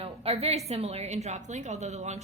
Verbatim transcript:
are very similar in DropLink, although the long